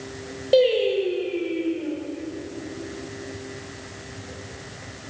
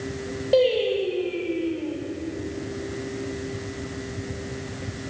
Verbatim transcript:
(no speech)